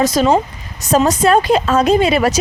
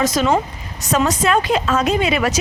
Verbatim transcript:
और सुनो, समस्याओं के आगे मेरे बच्चे